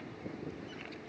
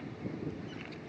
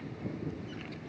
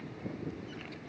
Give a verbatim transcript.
(no speech)